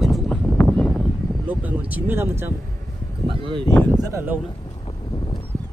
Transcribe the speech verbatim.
bên phụ này. Lốp đang còn chín mươi lăm phần trăm. Các bạn có thể đi rất là lâu nữa.